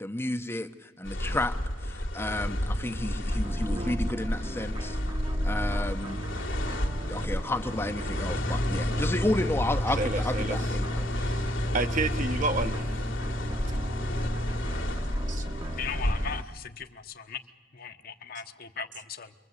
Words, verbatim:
the music and the track. Um, I think he, he, was, he was really good in that sense. Um, okay, I can't talk about anything else, but yeah, just all in all, I'll, I'll give it, I'll give that. Hey, T T, you got one? You know what, I might have to give my son, not one, I might have to go back one son.